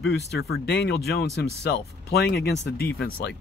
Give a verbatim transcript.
booster for Daniel Jones himself, playing against a defense like